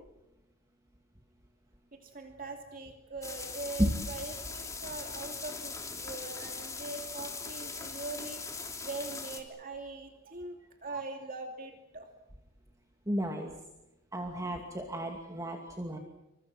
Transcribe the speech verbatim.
It's fantastic. Uh, their biopics are out of this world, and their coffee is really well made. I think I loved it. Nice. I'll have to add that to my